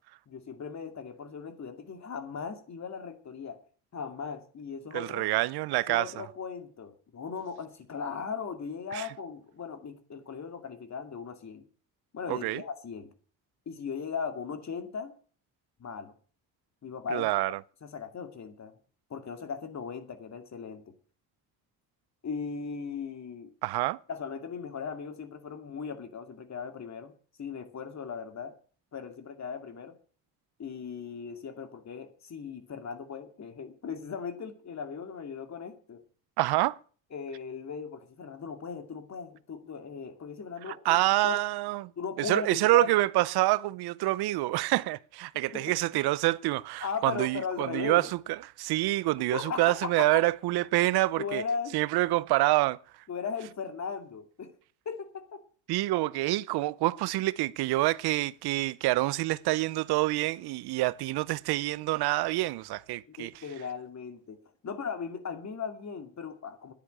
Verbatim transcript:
Yo siempre me destaqué por ser un estudiante que jamás iba a la rectoría, jamás. Y eso es El otro, regaño en la eso es otro casa. cuento. No, no, no, ay, sí, claro, yo llegaba con, bueno, mi- el colegio lo calificaban de uno a cien. Bueno, de diez Ok, a cien. Y si yo llegaba con un ochenta, malo. Mi papá decía, claro. o sea, sacaste ochenta, ¿por qué no sacaste noventa, que era excelente? Y Ajá. casualmente mis mejores amigos siempre fueron muy aplicados, siempre quedaba de primero, sin esfuerzo, la verdad, pero él siempre quedaba de primero. Y decía, pero ¿por qué si Fernando puede? Que es precisamente el, el amigo que me ayudó con esto. Ajá. Él me dijo, ¿por qué si Fernando no puede? Tú no puedes, tú, tú, eh, ¿por qué si Fernando, por qué si tú, Ah, tú no eso, puedes eso era lo que ayudar? me pasaba con mi otro amigo, el que te dije que se tiró séptimo. Ah, Cuando, pero, pero y- al cuando iba a revés. su casa, sí, cuando iba a su casa me daba era cule pena Tú porque eras, siempre me comparaban. tú eras el Fernando. Sí, como que, hey, ¿cómo, cómo es posible que, que yo vea que, que, que a Aarón sí le está yendo todo bien y, y a ti no te esté yendo nada bien? O sea, que, que, Literalmente. No, pero a mí, a mí me iba bien, pero ah, como